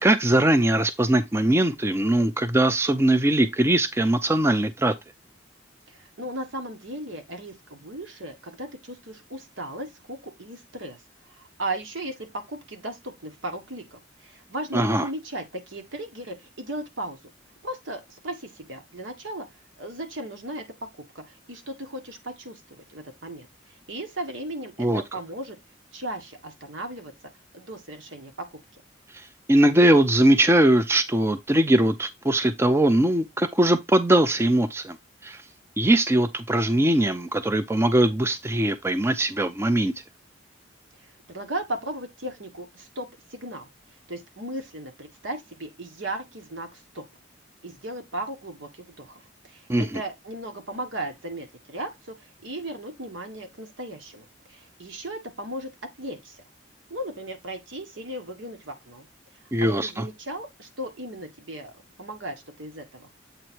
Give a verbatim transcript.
Как заранее распознать моменты, ну, когда особенно велик риск эмоциональной траты? Но на самом деле риск выше, когда ты чувствуешь усталость, скуку или стресс. А еще если покупки доступны в пару кликов. Важно Ага, замечать такие триггеры и делать паузу. Просто спроси себя для начала, э, зачем нужна эта покупка и что ты хочешь почувствовать в этот момент. И со временем это вот как. поможет чаще останавливаться до совершения покупки. Иногда я вот замечаю, что триггер вот после того, ну, как уже поддался эмоциям. Есть ли вот упражнения, которые помогают быстрее поймать себя в моменте? Предлагаю попробовать технику стоп-сигнал. То есть мысленно представь себе яркий знак стоп и сделай пару глубоких вдохов. Мгм. Это немного помогает замедлить реакцию и вернуть внимание к настоящему. Еще это поможет отвлечься. Ну, например, пройтись или выглянуть в окно. А ты Ясно. замечал, что именно тебе помогает что-то из этого?